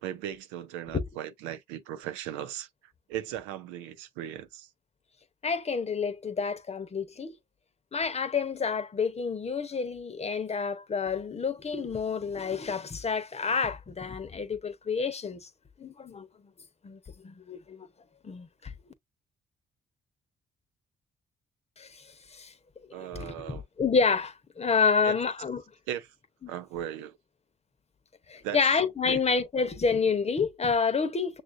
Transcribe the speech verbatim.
my bakes don't turn out quite like the professionals. It's a humbling experience. I can relate to that completely. My attempts at baking usually end up uh, looking more like abstract art than edible creations. Uh, Yeah. Um, it's if uh, where are you? yeah, That's I find it. myself genuinely uh, rooting